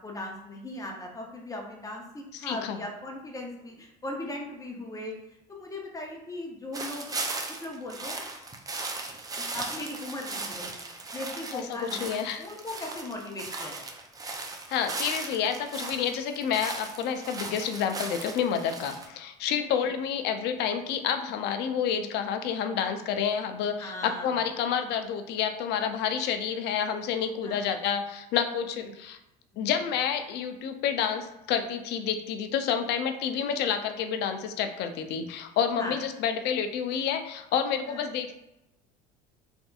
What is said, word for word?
आपको डांस नहीं आता था और फिर भी आपने डांस सीखा सीखा। भी, आप कॉन्फिडेंस भी कॉन्फिडेंट भी हुए। तो मुझे बताइए कि जो लोग कुछ लोग बोलते हैं कि अब मेरी उम्र नहीं है, मेरे से ऐसा होगा कुछ नहीं नहीं, है। तो उनको कैसे मोटिवेट किया जाए? हाँ, सीरियसली ऐसा कुछ भी नहीं है। जैसे कि मैं आपको ना इसका बिगेस्ट एग्जांपल देती हूँ अपनी मदर का। She told me every time कि अब हमारी वो एज कहाँ कि हम डांस करें, अब अब तो हाँ, हमारी कमर दर्द होती है, अब तो हमारा भारी शरीर है, हमसे नहीं कूदा हाँ, जाता, ना कुछ। जब मैं यूट्यूब पे डांस करती थी, देखती थी, तो सम टाइम मैं टीवी में चला करके भी डांस स्टेप करती थी और मम्मी हाँ, जस्ट बेड पे लेटी हुई है और मेरे को हाँ, बस देख